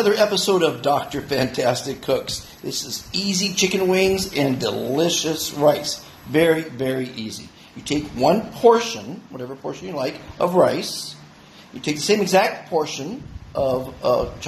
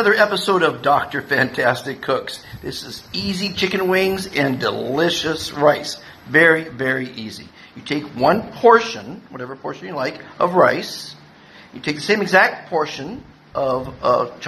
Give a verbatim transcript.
Another episode of Doctor Fantastic Cooks. This is easy chicken wings and delicious rice. Very, very easy. You take one portion, whatever portion you like, of rice. You take the same exact portion of uh,